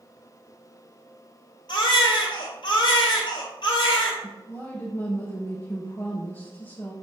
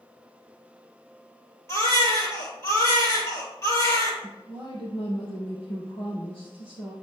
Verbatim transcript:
Why did my mother make him promise to sell